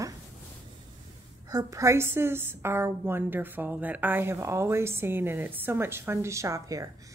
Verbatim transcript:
Her prices are wonderful that I have always seen, and it's so much fun to shop here.